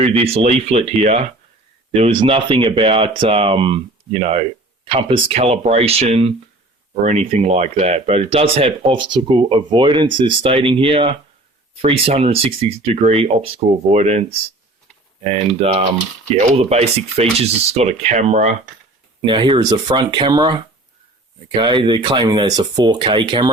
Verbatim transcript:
this leaflet here, there was nothing about, um, you know, compass calibration or anything like that. But it does have obstacle avoidance, is stating here, three hundred sixty degree obstacle avoidance. And, um, yeah, all the basic features. It's got a camera. Now, here is a front camera. Okay, they're claiming that it's a four K camera.